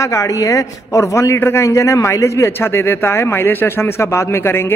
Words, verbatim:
गाड़ी है और वन लीटर का इंजन है, माइलेज भी अच्छा दे देता है। माइलेज टेस्ट हम इसका बाद में करेंगे।